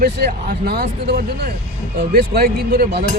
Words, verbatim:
বেশে না আসতে দেওয়ার জন্য বেশ কয়েকদিন ধরে বাধা